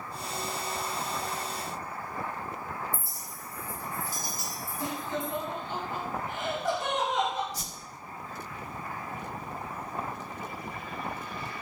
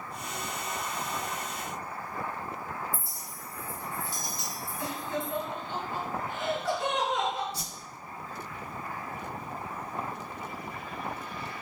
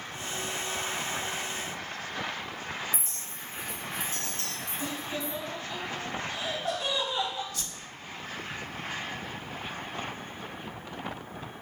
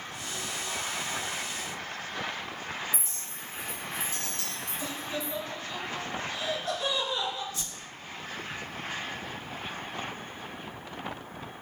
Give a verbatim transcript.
(no speech)